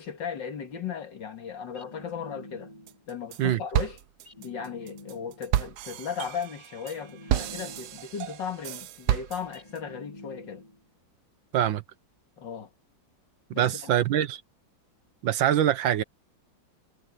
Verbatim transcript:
بتاعي، لان الجبنه يعني انا جربتها كذا مره قبل كده لما بتحط امم على الوش دي يعني وتتلدع بقى من الشوايه وتتحرق كده بت- بتدي طعم زي طعم اكسده غريب شويه كده. فاهمك. اه بس بس لا. طيب ماشي. بس عايز اقول لك حاجه،